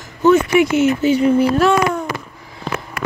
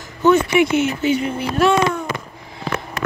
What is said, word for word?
Who's Piggy? Please be me. No!